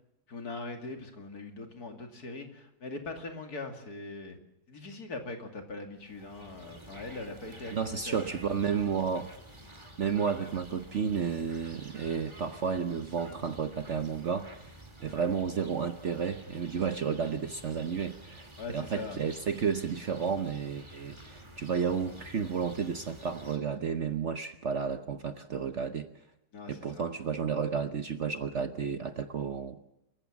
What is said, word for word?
Puis on a arrêté parce qu'on en a eu d'autres man- d'autres séries. Mais elle est pas très manga. C'est c'est difficile après quand t'as pas l'habitude, hein. Enfin, elle, elle a pas été Non, c'est habituée sûr, tu à. vois, même moi, même moi avec ma copine, et, et parfois elle me voit en train de regarder un manga, mais vraiment zéro intérêt. Elle me dit, ouais, tu regardes les dessins animés. Ouais, Et en c'est fait, ça. elle sait que c'est différent, mais et tu vois, il n'y a aucune volonté de sa part de regarder, même moi, je suis pas là à la convaincre de regarder. Non, Et c'est ça. pourtant, tu vois, j'en ai regardé, tu vois, je regardais Attack on,